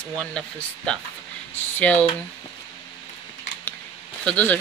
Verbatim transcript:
wonderful stuff. So for those of